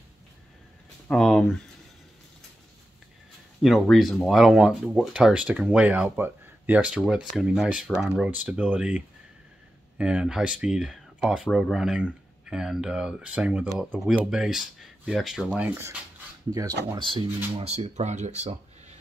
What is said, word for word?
um, you know, reasonable. I don't want the tires sticking way out, but the extra width is going to be nice for on-road stability and high-speed off-road running. And uh, same with the, the wheelbase, the extra length. You guys don't want to see me, you want to see the project, so